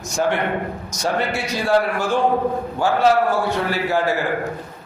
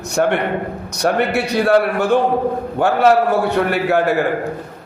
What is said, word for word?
சபை சபைக்கு செய்தால் என்பதும் வரலாறு நமக்கு சொல்லி காட்டுகிறது.